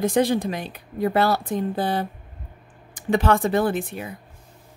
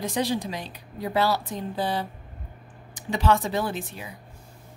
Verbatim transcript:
decision to make. You're balancing the the possibilities here.